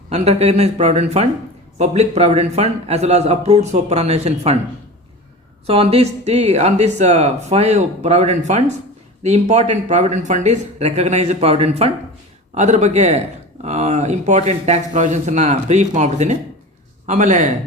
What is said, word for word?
unrecognized provident fund, public provident fund, as well as approved superannuation fund. So on these on these uh, five provident funds, the important provident fund is recognized provident fund. ಅದರ ಬಗ್ಗೆ important tax provisions ಅನ್ನ brief ಮಾಡ್ಬಿಡ್ತೀನಿ. ಆಮೇಲೆ